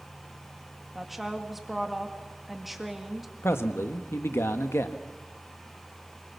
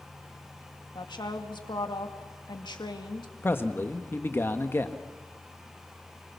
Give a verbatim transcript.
That child was brought up and trained. Presently he began again.